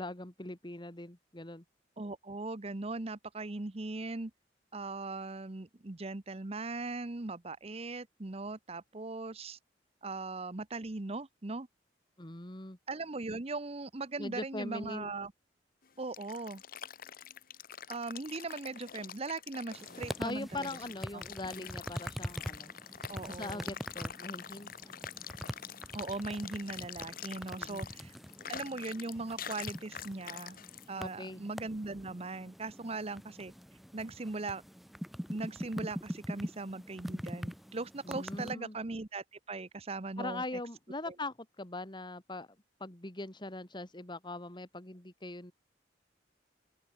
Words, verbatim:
Dalagang Pilipina din, gano'n. Oo, gano'n napakahinhin, um, gentleman, mabait 'no, tapos, ah, matalino 'no. Hmm. Alam mo 'yun, yung maganda Medyo rin yung mga feminine. oo. Um, hindi naman medyo fem lalaki naman siya, straight Ah, naman yung talaga parang siya, ano, yung oo. ugali niya para siyang ano, basta ang Oo. gets ko mahinhin. Oo, mahinhin na lalaki 'no. So, Mm. alam mo 'yun, yung mga qualities niya, ah, Okey. maganda naman. Kaso nga lang kasi nagsimula nagsimula kasi kami sa magkaibigan. Close na close talaga Hmm. kami dati pa, eh, kasama Parang nung ayaw ex ko din. natatakot ka ba na pa pagbigyan siya ng chance, eh, baka mamaya 'pag hindi kayo